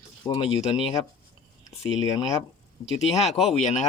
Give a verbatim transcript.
ว่ามาอยู่ตัวนี้ครับสีเหลืองนะครับจุดที่ห้าข้อเหวี่ยงนะครับ